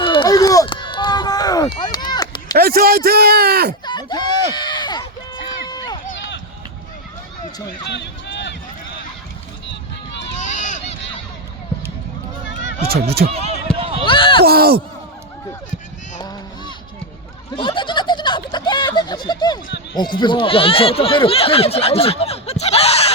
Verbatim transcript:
아이고. 에스 화이팅! 유천 유천. 와우. 어, 태준아, 태준아, 부탁해, 태준아, 부탁해. 어, 굽혔어. 야, 유천, 때려, 때려.